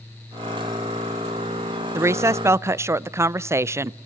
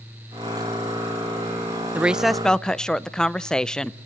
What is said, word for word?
The recess bell cut short the conversation,